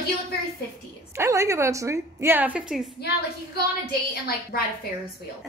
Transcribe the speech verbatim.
You look very fifties. I like it actually. Yeah, fifties. Yeah, like you could go on a date and like ride a Ferris wheel.